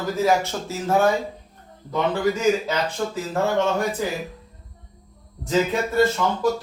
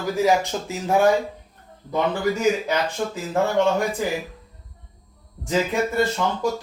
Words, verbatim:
দণ্ডবিধির একশো তিন ধারায় দণ্ডবিধির একশো তিন ধারায় বলা হয়েছে যে ক্ষেত্রে সম্পত্তি